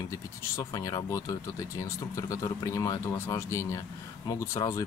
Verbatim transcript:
До пяти часов они работают, вот эти инструкторы, которые принимают у вас вождение, могут сразу и